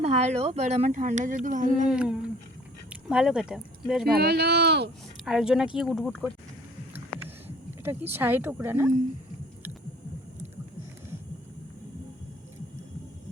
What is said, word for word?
ভালো, বাট আমার ঠান্ডা যদি ভালো লাগে। ভালো খেতে, বেশ ভালো। আরেকজনা কি গুটগুট করছে, এটা কি শাহি টুকরা না?